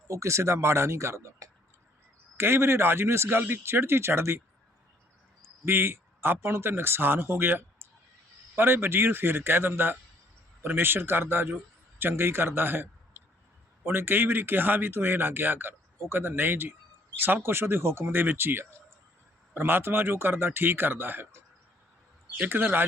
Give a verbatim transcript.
ਉਹ ਕਿਸੇ ਦਾ ਮਾੜਾ ਨਹੀਂ ਕਰਦਾ। ਕਈ ਵਾਰੀ ਰਾਜੀ ਨੂੰ ਇਸ ਗੱਲ ਦੀ ਚਿੜ ਜਿਹੀ ਚੜ੍ਹਦੀ ਵੀ ਆਪਾਂ ਨੂੰ ਤਾਂ ਨੁਕਸਾਨ ਹੋ ਗਿਆ, ਪਰ ਇਹ ਵਜ਼ੀਰ ਫਿਰ ਕਹਿ ਦਿੰਦਾ ਪਰਮੇਸ਼ਰ ਕਰਦਾ ਜੋ ਚੰਗਾ ਹੀ ਕਰਦਾ ਹੈ। ਉਹਨੇ ਕਈ ਵਾਰੀ ਕਿਹਾ ਵੀ ਤੂੰ ਇਹ ਨਾ ਕਿਹਾ ਕਰ, ਉਹ ਕਹਿੰਦਾ ਨਹੀਂ ਜੀ, ਸਭ ਕੁਛ ਉਹਦੇ ਹੁਕਮ ਦੇ ਵਿੱਚ ਹੀ ਆ, ਪਰਮਾਤਮਾ ਜੋ ਕਰਦਾ ਠੀਕ ਕਰਦਾ ਹੈ। ਇੱਕ ਦਿਨ ਰਾਜ